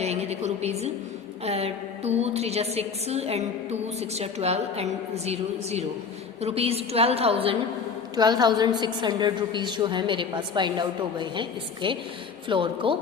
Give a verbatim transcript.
जाएंगे। देखो rupees two three जा सिक्स एंड टू सिक्स जा twelve and zero zero rupees twelve thousand twelve thousand six hundred rupees जो है मेरे पास फाइंड आउट हो गए हैं इसके फ्लोर को